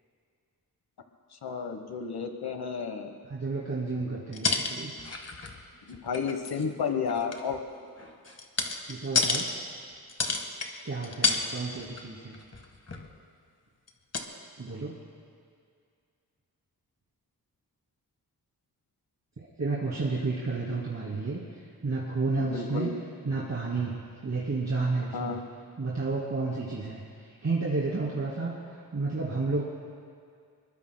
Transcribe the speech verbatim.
अच्छा, जो लेते हैं। हाँ, जो लोग कंज्यूम करते हैं बेसिकली। भाई सिंपल यार। और तो बताओ क्या होता है, कौन सी ऐसी चीज़ है, बोलो। फिर मैं क्वेश्चन रिपीट कर देता हूँ तुम्हारे लिए। ना खून है उसमें, बिल्कुल। ना पानी, लेकिन जान है उसमें। हाँ। बताओ वो कौन सी चीज़ है। हिंट दे देता हूँ थोड़ा सा। मतलब हम लोग